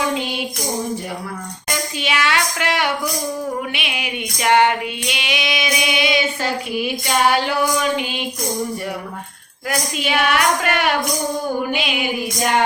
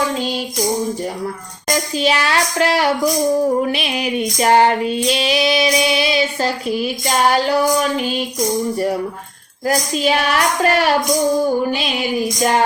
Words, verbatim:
કુંજમાં રસિયા પ્રભુને રીઝાવીએ રે સખી ચાલો નિકુંજમાં રસિયા પ્રભુને રીઝા